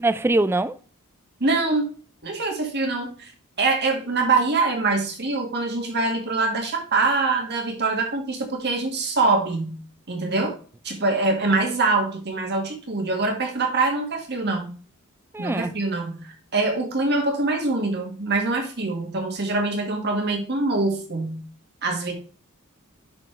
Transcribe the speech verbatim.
Não é frio, não? Não, não chega a ser frio, não. É, é- na Bahia é mais frio quando a gente vai ali pro lado da Chapada, Vitória da Conquista, porque aí a gente sobe, entendeu? Tipo, é, é mais alto, tem mais altitude. Agora, perto da praia nunca é frio, não. Nunca é Hum, frio, não. É, o clima é um pouquinho mais úmido, mas não é frio. Então, você geralmente vai ter um problema aí com mofo, às vezes.